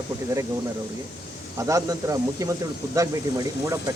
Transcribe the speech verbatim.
ಕೊಟ್ಟಿದ್ದಾರೆ ಗವರ್ನರ್ ಅವರಿಗೆ. ಅದಾದ ನಂತರ ಮುಖ್ಯಮಂತ್ರಿಗಳು ಖುದ್ದಾಗಿ ಭೇಟಿ ಮಾಡಿ ಮೂಡ